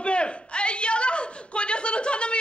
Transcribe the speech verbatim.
Yala! Kocasını tanımıyor.